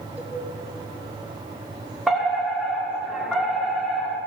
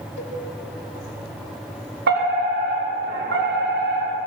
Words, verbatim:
(no speech)